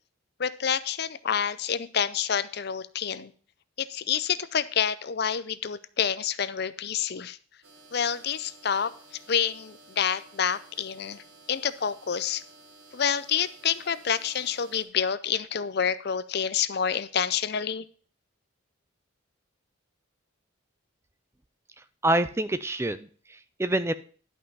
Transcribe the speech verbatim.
Reflection adds intention to routine. It's easy to forget why we do things when we're busy. Well, these talks bring that back in into focus. Well, do you think reflection should be built into work routines more intentionally? I think it should, even if